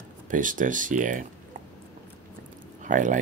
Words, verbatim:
paste this here, highlight